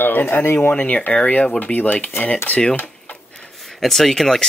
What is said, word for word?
Oh, okay. And anyone in your area would be like in it too. And so you can like